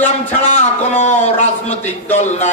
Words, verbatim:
ছাড়া কোন রাজনৈতিক দল নাই।